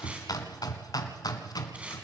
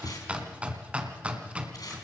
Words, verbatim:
(no speech)